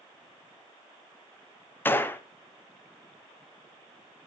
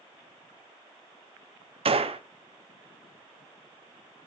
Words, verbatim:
(no speech)